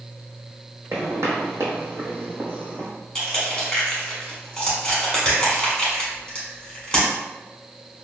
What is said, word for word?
(no speech)